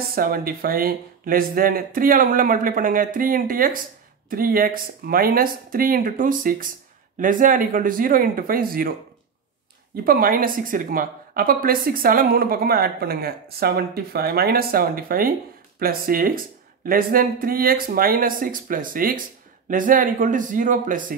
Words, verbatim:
seventy-five less than three ஆல உள்ள multiply பண்ணுங்க three into x three x minus three into two six less than or equal to zero into five zero. இப்போ minus six இருக்குமா அப்ப plus six ஆல மூணு பக்கமா add பண்ணுங்க seventy-five minus seventy-five plus six less than three x minus six plus six less than or equal to zero plus six.